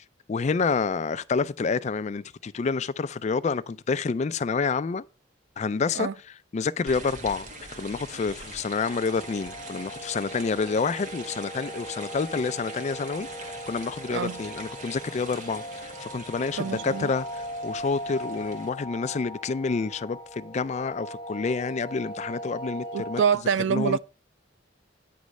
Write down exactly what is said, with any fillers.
وهنا اختلفت الآية تماما. انت كنت بتقولي انا شاطرة في الرياضة، انا كنت داخل من ثانوية عامة هندسة اه. مذاكر رياضة أربعة. كنا بناخد في في ثانوية عامة رياضة اتنين، كنا بناخد في سنة تانية رياضة واحد، وفي سنة تانية وفي سنة تالتة اللي هي سنة تانية ثانوي كنا بناخد رياضة اه. اتنين. أنا كنت مذاكر رياضة أربعة، فكنت بناقش طب ما شاء الله. الدكاترة وشاطر، وواحد من الناس اللي بتلم الشباب في الجامعة أو في الكلية يعني قبل الامتحانات وقبل الميد ترمات وتقعد تعمل بتذاكر لهم لهم. ملخص.